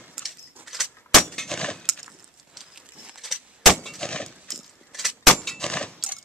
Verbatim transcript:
(no speech)